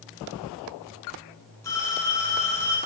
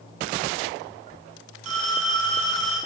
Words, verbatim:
(no speech)